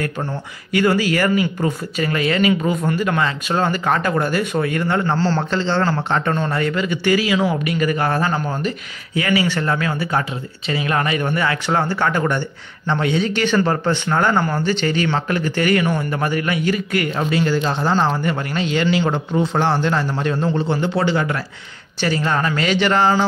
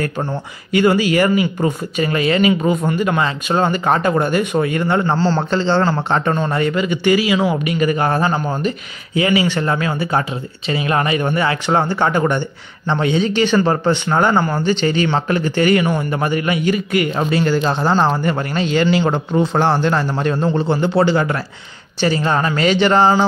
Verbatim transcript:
Create பண்ணுவோம். இது வந்து ஏர்னிங் ப்ரூஃப் சரிங்களா. ஏர்னிங் ப்ரூஃப் வந்து நம்ம ஆக்சுவலாக வந்து காட்டக்கூடாது. ஸோ இருந்தாலும் நம்ம மக்களுக்காக நம்ம காட்டணும், நிறைய பேருக்கு தெரியணும் அப்படிங்கிறதுக்காக தான் நம்ம வந்து ஏர்னிங்ஸ் எல்லாமே வந்து காட்டுறது சரிங்களா. ஆனால் இது வந்து ஆக்சுவலாக வந்து காட்டக்கூடாது. நம்ம எஜுகேஷன் பர்பஸ்னால நம்ம வந்து சரி மக்களுக்கு தெரியணும் இந்த மாதிரிலாம் இருக்குது அப்படிங்கிறதுக்காக தான் நான் வந்து பார்த்திங்கன்னா ஏர்னிங்கோட ப்ரூஃபெல்லாம் வந்து நான் இந்த மாதிரி வந்து உங்களுக்கு வந்து போட்டு காட்டுறேன் சரிங்களா. ஆனால் மேஜரான